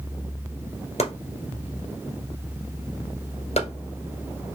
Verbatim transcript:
(no speech)